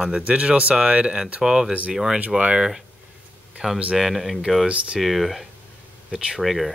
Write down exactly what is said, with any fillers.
on the digital side, and twelve is the orange wire, comes in and goes to the trigger.